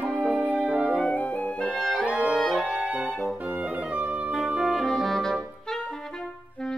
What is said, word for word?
(no speech)